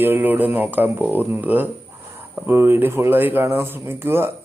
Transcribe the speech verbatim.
വീഡിയോയിലൂടെ നോക്കാൻ പോകുന്നത്. അപ്പോൾ വീഡിയോ ഫുള്ളായി കാണാൻ ശ്രമിക്കുക.